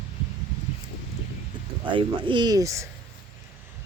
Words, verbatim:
Ito ay mais.